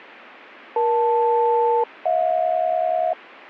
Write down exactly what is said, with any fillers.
(no speech)